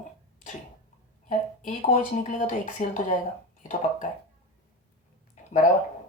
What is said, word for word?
Three. यार एक O H निकलेगा तो एक सी एल तो जाएगा, ये तो पक्का है, बराबर।